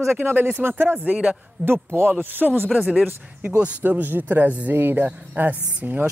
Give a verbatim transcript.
Estamos aqui na belíssima traseira do Polo, somos brasileiros e gostamos de traseira assim, ó.